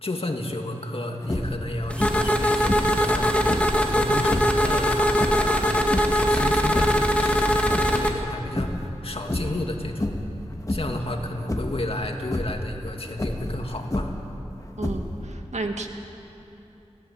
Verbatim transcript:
就算你学文科，你可能也要学少进入的这种，这样的话可能会未来对未来的一个前景会更好吧。嗯，那你提